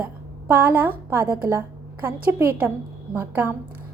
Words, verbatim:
పాల పాదకుల కంచిపీఠం మకాం